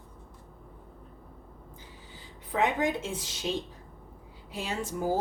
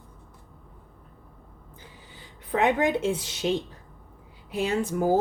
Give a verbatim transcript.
Fry bread is shape. Hands mold